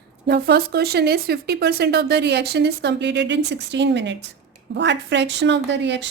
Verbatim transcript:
Now first question is fifty percent of the reaction is completed in sixteen minutes. What fraction of the reaction